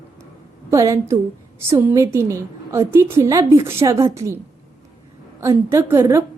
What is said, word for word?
परंतु सुम्मेतीने अतिथीला भिक्षा घातली. अंतःकरण